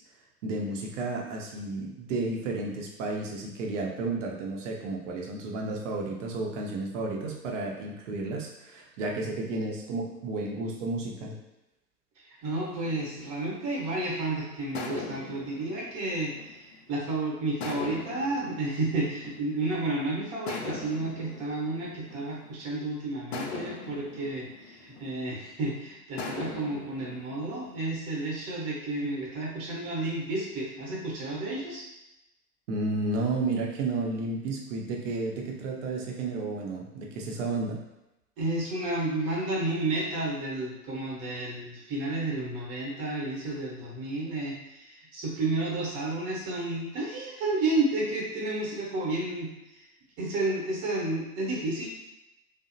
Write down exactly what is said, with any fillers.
de música así de diferentes países y quería preguntarte, no sé, como cuáles son tus bandas favoritas o canciones favoritas para incluirlas, ya que sé que tienes como buen gusto musical. No, pues realmente hay varias bandas que me gustan, pero diría que la favor- mi favorita, una, bueno, no es mi favorita, sino que estaba una que estaba escuchando últimamente porque eh, estaba como con el modo, es el hecho de que me estaba escuchando a Limp Bizkit. ¿Has escuchado de ellos? Mm, No, mira que no, Limp Bizkit, ¿de qué, de qué trata ese género? Bueno, ¿de qué es esa banda? Es una banda nu metal del, como del finales de los noventa inicios del dos mil. Eh, sus primeros dos álbumes son eh, también de que tienen música como bien. Es, en- es, en- es difícil.